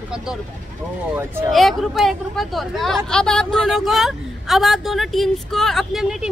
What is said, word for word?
दो रुपए। ओह अच्छा। एक रुपए एक रुपए दो रुपए। अब आप दोनों को अब आप दोनों टीम्स को अपने अपने टीम